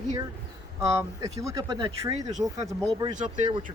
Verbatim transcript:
here. Um, if you look up in that tree, there's all kinds of mulberries up there, which are